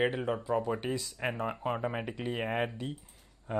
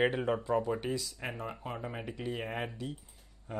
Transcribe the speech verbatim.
gradle.properties and automatically add the uh,